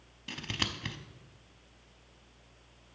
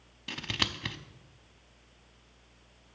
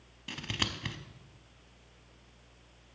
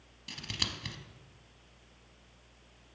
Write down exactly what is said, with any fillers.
(no speech)